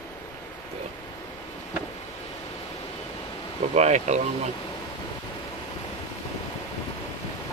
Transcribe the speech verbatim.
Okay. Bye-bye, halaman.